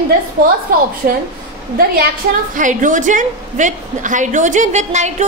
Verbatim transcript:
In this first option, the reaction of hydrogen with hydrogen with nitrogen